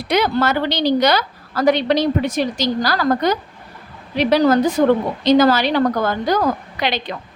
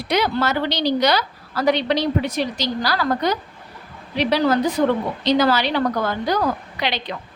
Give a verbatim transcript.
மறுபடியும் நீங்கள் அந்த ரிப்பனையும் பிடிச்சி இழுத்திங்கன்னா நமக்கு ரிப்பன் வந்து சுருங்கும். இந்த மாதிரி நமக்கு வந்து கிடைக்கும்.